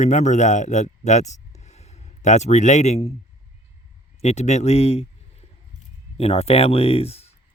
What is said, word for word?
Remember that that that's that's relating intimately in our families,